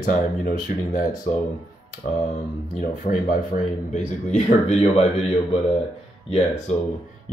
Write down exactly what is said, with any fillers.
time, you know, shooting that. So, um, you know, frame by frame, basically, or video by video. But uh, yeah, so.